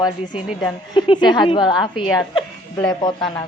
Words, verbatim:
di sini dan sehat walafiat, belepotan aku.